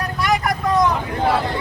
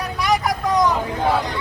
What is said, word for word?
నాయకత్వం